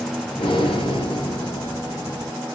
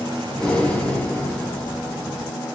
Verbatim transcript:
(no speech)